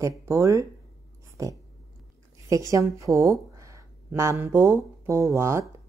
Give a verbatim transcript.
step step. Section four. Mambo forward